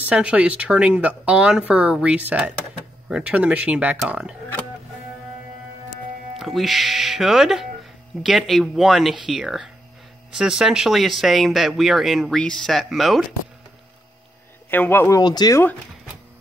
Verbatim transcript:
essentially is turning the on for a reset. We're going to turn the machine back on. We should get a one here. This essentially is saying that we are in reset mode. And what we will do